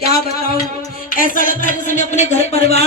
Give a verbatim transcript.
क्या बताऊं, ऐसा लगता है जैसे मैं अपने घर परिवार